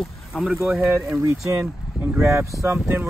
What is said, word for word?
I'm gonna go ahead and reach in and grab something.